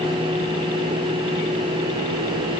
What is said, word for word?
(no speech)